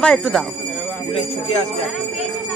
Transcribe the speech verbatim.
একটু দাও।